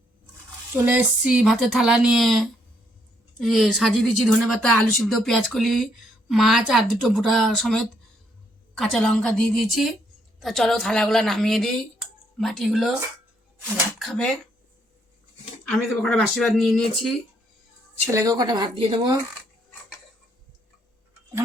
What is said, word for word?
চলে এসেছি ভাতের থালা নিয়ে, সাজিয়ে দিচ্ছি ধনে পাতা, আলু সিদ্ধ, পেঁয়াজ কলি, মাছ আর দুটো বোটা সমেত কাঁচা লঙ্কা দিয়ে দিয়েছি। তা চলো থালাগুলো নামিয়ে দিই, বাটিগুলো ভাত খাবে। আমি তো কটা বাসি ভাত নিয়ে নিয়েছি, ছেলেকেও কটা ভাত দিয়ে দেবো।